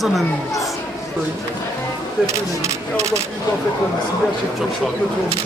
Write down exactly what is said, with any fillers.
Sanın Allah büyük afet vermesin. Gerçekten çok kötü olmuş.